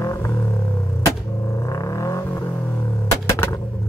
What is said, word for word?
(no speech)